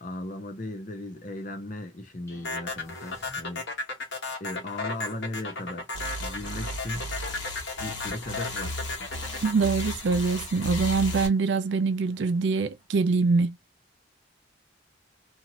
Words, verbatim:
Ağlama değil de biz eğlenme işindeyiz ya kanka. Hani, e, ağla ağla nereye kadar? Gülmek için bir süre kadar var. Doğru söylüyorsun. O zaman ben biraz beni güldür diye geleyim mi?